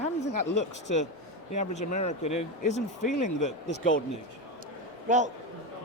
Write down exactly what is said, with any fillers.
How do you think that looks to the average American who isn't feeling that this golden age? Well,